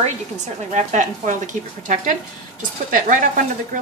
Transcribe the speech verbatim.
You can certainly wrap that in foil to keep it protected. Just put that right up under the grill.